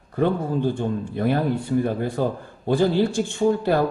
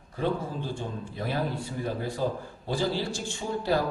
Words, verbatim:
그런 부분도 좀 영향이 있습니다. 그래서 오전 일찍 추울 때 하고